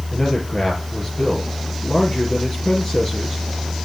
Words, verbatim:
Another craft was built, larger than its predecessors,